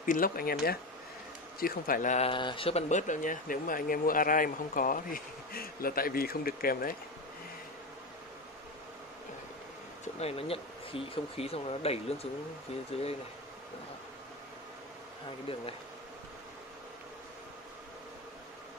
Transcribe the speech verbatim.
Pinlock anh em nhé, chứ không phải là shop ăn bớt đâu nha. Nếu mà anh em mua Arai mà không có thì là tại vì không được kèm đấy. Chỗ này nó nhận khí không khí xong nó đẩy luôn xuống phía dưới đây này. Đó. Hai cái đường này.